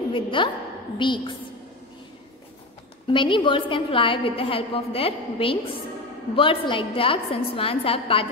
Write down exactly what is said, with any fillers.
with the beaks. Many birds can fly with the help of their wings. Birds like ducks and swans have patterns